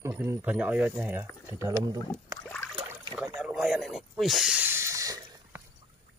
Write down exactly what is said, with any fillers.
Mungkin banyak oyotnya ya di dalam tuh. Ikannya lumayan ini. Wih.